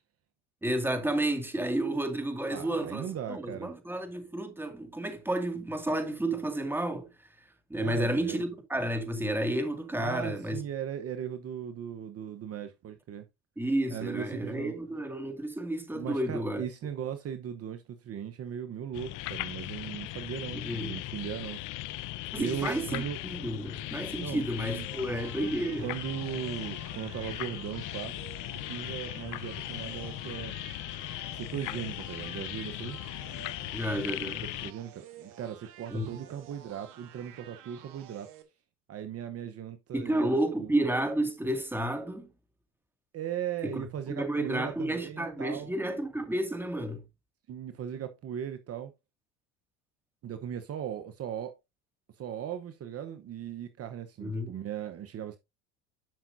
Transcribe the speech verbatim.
Exatamente. Aí o Rodrigo Góes Ah, zoando, aí falando não assim, dá, não, mas cara. uma salada de fruta, como é que pode uma salada de fruta fazer mal? Né, mas era mentira É. do cara, né? Tipo assim, era erro do Ah, cara, sim, mas era, era erro do, do, do, do médico, pode crer. É, isso, era, negócio era erro meio. do, era um nutricionista Mas, doido, cara, eu acho. esse negócio aí do, do antinutriente é meio, meio louco, cara. Mas eu não sabia não que, que ele é, não. Assim, Eu, faz quando. sentido, faz Não, sentido, mas, tipo, é doideira. quando, quando eu tava gordão, pá, fiz a- uma dieta chamada que é cetogênica, tá ligado? Já viu isso aí? Já, já, já. Dieta cetogênica? Cara, você corta todo o carboidrato, entrando corta todo o carboidrato. Aí minha, minha janta, Fica eu, louco, tipo, pirado, estressado. Que é, e quando fazia tem capoeira carboidrato mexe, também e ca- mexe tal. direto na cabeça, né, mano? E fazia capoeira e tal. Então eu comia só, ó- só, ó- só ovos, tá ligado? E, e carne assim. Tipo, Uhum. minha, eu chegava